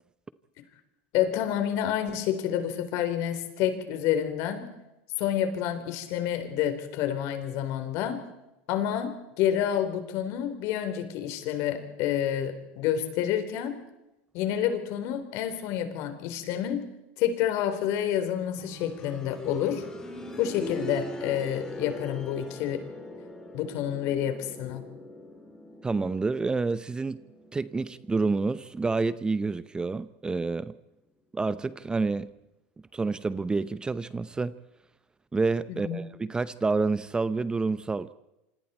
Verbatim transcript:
Eee, tamam, yine aynı şekilde bu sefer yine steak üzerinden son yapılan işlemi de tutarım aynı zamanda. Ama geri al butonu bir önceki işlemi eee, gösterirken yinele butonu en son yapılan işlemin tekrar hafızaya yazılması şeklinde olur. Bu şekilde eee, yaparım bu iki butonun veri yapısını. Tamamdır. Ee, sizin teknik durumunuz gayet iyi gözüküyor. Ee, artık hani sonuçta bu bir ekip çalışması ve Hı hı. e, birkaç davranışsal ve durumsal